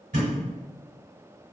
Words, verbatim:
(no speech)